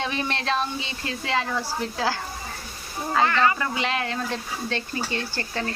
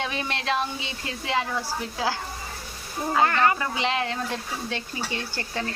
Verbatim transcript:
अभी मैं जाऊंगी फिर से आज हॉस्पिटल, आज डॉक्टर बुलाया है मतलब देखने के लिए, चेक करने